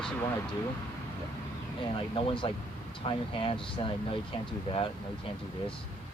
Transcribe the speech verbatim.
actually want to do, and like no one's like tying your hands and saying like, no, you can't do that, no, you can't do this.